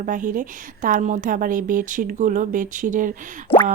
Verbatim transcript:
বাহিরে। তার মধ্যে আবার এই বেডশিটগুলো বেডশিটের